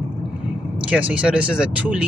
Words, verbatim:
Okay, so he said this is a two liter